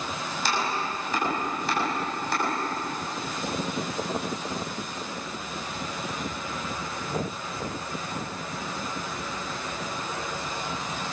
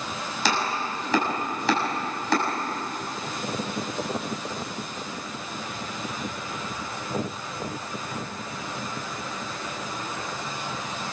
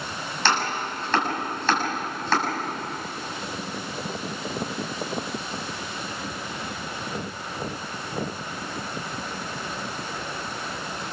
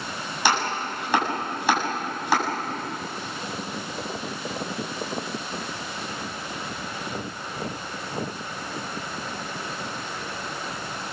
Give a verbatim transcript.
(no speech)